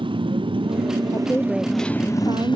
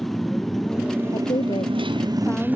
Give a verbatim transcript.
updated